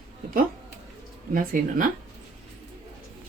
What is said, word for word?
இப்போ என்ன செய்யணும்னா